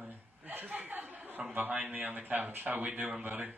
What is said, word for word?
From behind me on the couch. How we doing, buddy?